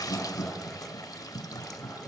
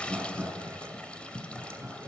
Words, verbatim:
(no speech)